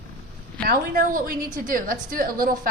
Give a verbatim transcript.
Now we know what we need to do. Let's do it a little faster.